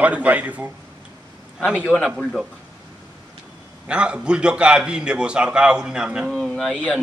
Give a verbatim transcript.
What do you do? I'm a bulldog. Now, bulldog are being the boss, our cow,